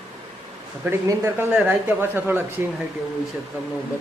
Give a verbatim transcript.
ઘડીક નીંદર કરી લે, રાતે પાછા થોડાક સીન હાઈ કેવું છે તમને